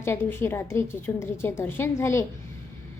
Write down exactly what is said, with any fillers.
च्या दिवशी रात्रीची चुंदरीचे दर्शन झाले.